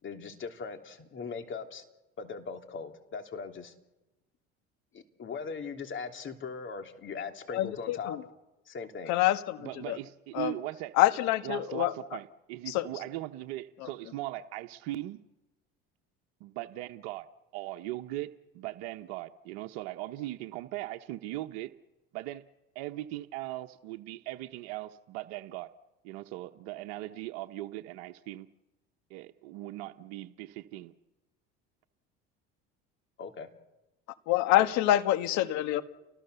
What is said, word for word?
They're just different makeups, but they're both cold. That's what I'm just, whether you just add super or you add sprinkles on top, same thing. Can I add something but, to but that? It's, it, um, what's that? I actually like last, to, last what, point. It is, so, I just wanted to be, so okay. It's more like ice cream, but then God, or yogurt, but then God, you know, so like obviously you can compare ice cream to yogurt, but then everything else would be everything else, but then God, you know, so the analogy of yogurt and ice cream it would not be befitting. Okay. Well, I actually like what you said earlier.